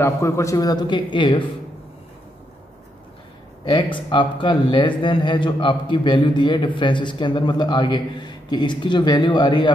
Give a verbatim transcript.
आपको एक और चीज बता दूं कि इफ x आपका लेस देन है जो आपकी वैल्यू दी है डिफरेंस इसके अंदर, मतलब आगे कि इसकी जो वैल्यू आ रही है